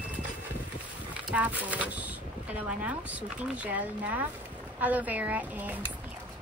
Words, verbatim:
Tapos, dalawa ng soothing gel na aloe vera and snail.